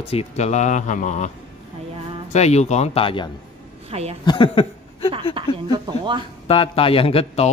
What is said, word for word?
節㗎啦，係嘛？係啊。即係要講達人。係啊。達達人個朵啊。達達人個朵。